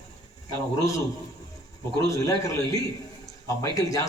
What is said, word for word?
ఒకరోజు ఒకరోజు విలేకరులు వెళ్ళి ఆ మైకేల్ జాన్సన్